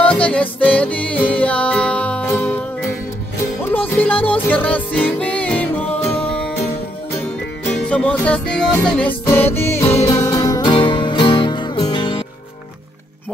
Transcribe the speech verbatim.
en este día, por los milagros que recibimos, somos testigos en este día.